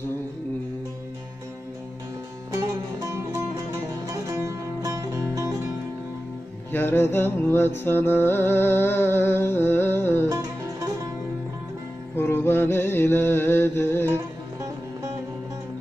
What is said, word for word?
Yaradan vatana kurban eyledi.